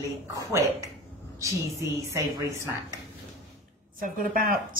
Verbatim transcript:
quick, cheesy, savoury snack. So I've got about